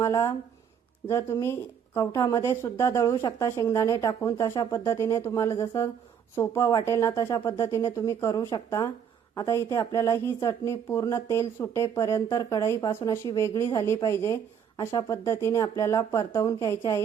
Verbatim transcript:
तुम्हाला जर तुम्ही कवठामध्ये सुद्धा दळू शकता शेंगदाणे टाकून, तशा पद्धतीने तुम्हाला जसं सोपं वाटेल ना तशा पद्धतीने तुम्ही करू शकता। आता इथे आपल्याला ही चटणी पूर्ण तेल सुटेपर्यंत कढईपासून अशी वेगळी झाली पाहिजे, अशा पद्धतीने आपल्याला परतवून घ्यायची आहे।